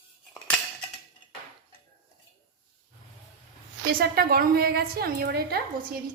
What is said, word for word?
প্রেসারটা গরম হয়ে গেছে, আমি এবারে এটা বসিয়ে দিচ্ছি।